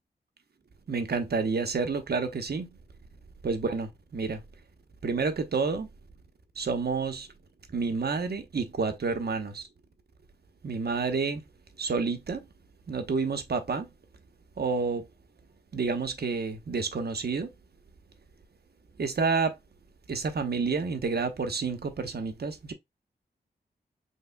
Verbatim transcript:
Me encantaría hacerlo, claro que sí. Pues bueno, mira, primero que todo, somos mi madre y cuatro hermanos. Mi madre solita, no tuvimos papá o digamos que desconocido. Esta, esta familia integrada por cinco personitas.